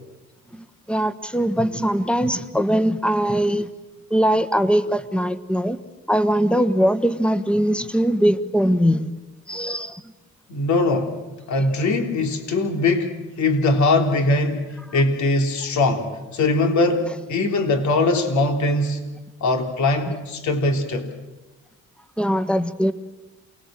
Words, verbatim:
Yeah, true. But sometimes when I lie awake at night, no, I wonder what if my dream is too big for me. No, no. A dream is too big if the heart behind it is strong. So remember, even the tallest mountains are climbed step by step. Yeah, that's good.